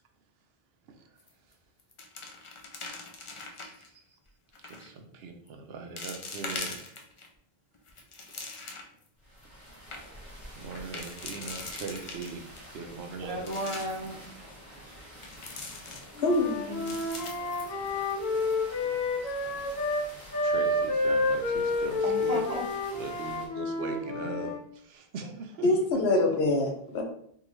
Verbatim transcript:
Get some people invited up here. Maura, Dina, Tracy, good morning. Yeah, Maura. Tracy sounds like she's still asleep, but he's just waking up. Just a little bit, but